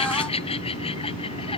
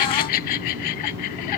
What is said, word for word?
(no speech)